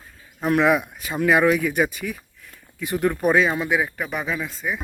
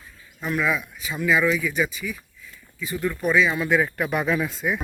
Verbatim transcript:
আমরা সামনে আরও এগিয়ে যাচ্ছি। কিছু দূর পরে আমাদের একটা বাগান আছে।